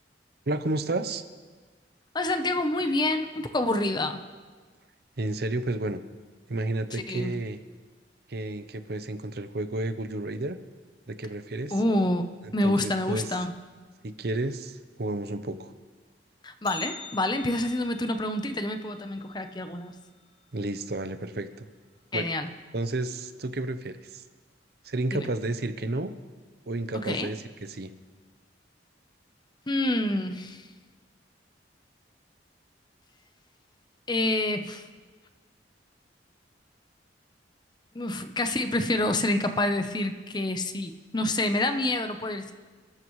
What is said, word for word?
Hola, ¿cómo estás? Hola Santiago, muy bien, un poco aburrida. En serio, pues bueno, imagínate Sí. que, que, que pues encontré el juego de Would You Rather, de qué prefieres. Uh, me gusta, Entonces, me pues, gusta. si quieres, juguemos un poco. Vale, vale, empiezas haciéndome tú una preguntita, yo me puedo también coger aquí algunas. Listo, vale, perfecto. Bueno, Genial, entonces, ¿tú qué prefieres? ¿Ser incapaz de dime. decir que no o Ok. incapaz de decir que sí? Hmm, eh, uf, casi prefiero ser incapaz de decir que sí. No sé, me da miedo no poder.